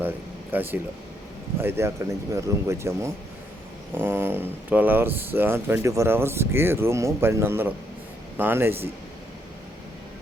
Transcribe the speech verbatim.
అది కాశీలో. అయితే అక్కడి నుంచి మేము రూమ్కి వచ్చాము. ట్వెల్వ్ అవర్స్ ట్వంటీ ఫోర్ అవర్స్కి రూము పన్నెండు వందలు నాన్ ఏసీ.